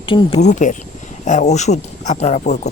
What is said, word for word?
গ্রুপের ওষুধ আপনারা প্রয়োগ